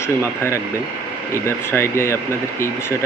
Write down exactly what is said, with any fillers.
অবশ্যই মাথায় রাখবেন। এই ব্যবসা আইডিয়ায় আপনাদেরকে এই বিষয়টা